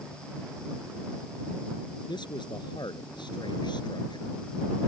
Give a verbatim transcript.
This was the heart of the strange structure.